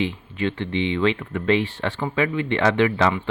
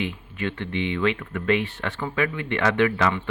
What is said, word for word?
due to the weight of the base as compared with the other dump